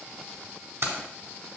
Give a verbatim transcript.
(no speech)